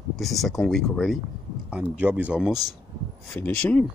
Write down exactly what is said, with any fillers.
This is second week already, and job is almost finishing.